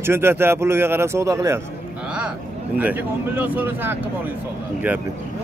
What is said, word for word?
Cho'ntakdagi pulga qarab savdo qilyapsiz. Ha. Bunday. o'n million so'rasa haqqi bor insonlar. Gapi.